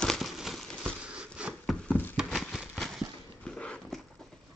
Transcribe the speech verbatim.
(no speech)